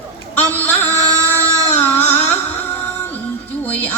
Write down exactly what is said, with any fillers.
อำนาจช่วย